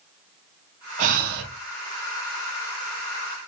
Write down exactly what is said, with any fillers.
(no speech)